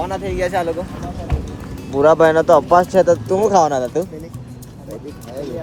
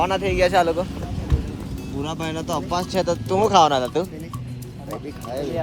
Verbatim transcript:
ખાવાના થઈ ગયા છે આ લોકો. પૂરા ભાઈ તો અપવાસ છે તો તું ખાવાના હતા તું